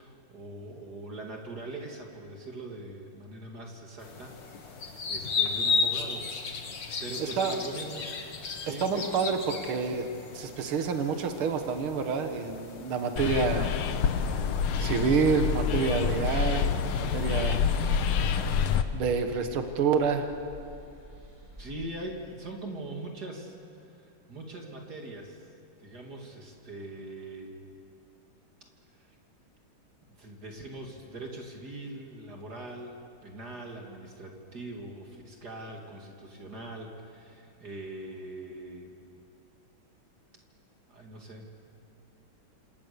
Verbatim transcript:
o, o la naturaleza, por decirlo de manera más exacta, este, de un abogado. Pero, Está, pues, está muy padre porque se especializan en muchos temas también, ¿verdad? En la materia civil, materia legal, materia de infraestructura. Sí, hay, son como muchas, muchas materias, digamos, este, decimos derecho civil, laboral, penal, administrativo, fiscal, constitucional, eh, ay, no sé,